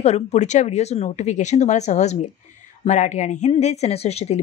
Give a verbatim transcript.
करून पुढच्या व्हिडिओचं नोटिफिकेशन तुम्हाला सहज मिळेल. मराठी आणि हिंदी सिनेसृष्टीतील